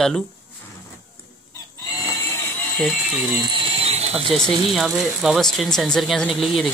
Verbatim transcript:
चालू, फिर ग्रीन। अब जैसे ही यहाँ पे पावर स्ट्रेन सेंसर के यहाँ से निकलेगी, ये